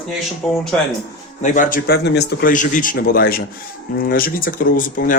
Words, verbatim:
Mniejszym połączeniem. Najbardziej pewnym jest to klej żywiczny bodajże. Żywica, którą uzupełniamy